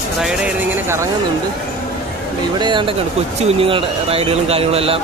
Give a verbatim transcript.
Ride ആയിരുന്നു ഇങ്ങനെ കറങ്ങുന്നുണ്ട്. ഇവിടെ ഏതാണ്ടൊക്കെ ഉണ്ട് കൊച്ചു കുഞ്ഞുങ്ങളുടെ റൈഡുകളും കാര്യങ്ങളെല്ലാം